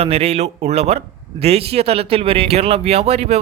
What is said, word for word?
നിരയിൽ ഉള്ളവർ ദേശീയ തലത്തിൽ വരെ കേരള വ്യാപാരി